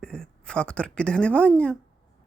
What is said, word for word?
фактор підгнивання.